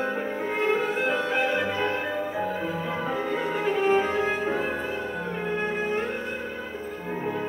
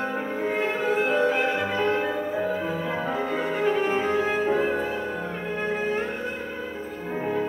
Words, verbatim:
(no speech)